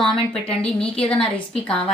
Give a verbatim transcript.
Comment పెట్టండి. మీకు ఏదైనా రెసిపీ కావాలి